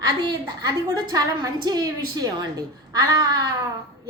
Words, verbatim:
అది అది కూడా చాలా మంచి విషయం అండి. అలా